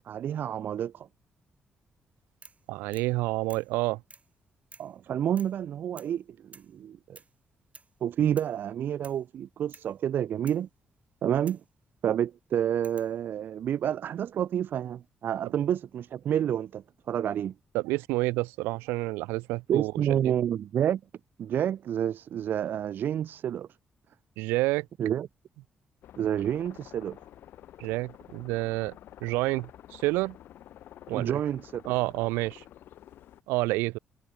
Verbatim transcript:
عليها عمالقة. عليها عمال اه اه فالمهم بقى ان هو ايه ال- وفي بقى اميرة وفي قصة كده جميلة. تمام. فبت آه، بيبقى الاحداث لطيفة يعني هتنبسط مش هتمل وانت بتتفرج عليه. طب اسمه ايه ده الصراحة، عشان الأحداث بتاعته شدتني. اسمه جاك جاك ذا ذا جين سيلر. جاك جاك ذا جين سيلر. جاك ذا جاينت سيلر ولا؟ جوينت سيلر. اه اه ماشي. اه لقيته.